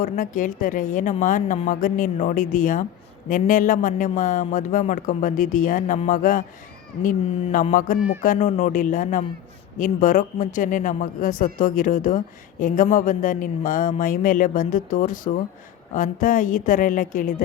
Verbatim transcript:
ಅವ್ರನ್ನ ಕೇಳ್ತಾರೆ, ಏನಮ್ಮ ನಮ್ಮ ಮಗನ ನೀನು ನೋಡಿದ್ದೀಯಾ, ನಿನ್ನೆಲ್ಲ ಮೊನ್ನೆ ಮ ಮದುವೆ ಮಾಡ್ಕೊಂಬಂದಿದ್ದೀಯಾ, ನಮ್ಮ ಮಗ ನಿನ್ನ ನಮ್ಮ ಮಗನ ಮುಖನೂ ನೋಡಿಲ್ಲ, ನಮ್ಮ ನೀನು ಬರೋಕ್ಕೆ ಮುಂಚೆನೇ ನಮ್ಮ ಮಗ ಸತ್ತೋಗಿರೋದು, ಹೆಂಗಮ್ಮ ಬಂದ ನಿನ್ನ ಮ ಮೈ ಮೇಲೆ ಬಂದು ತೋರಿಸು ಅಂತ ಈ ಥರ ಎಲ್ಲ ಕೇಳಿದ್ದಾರೆ.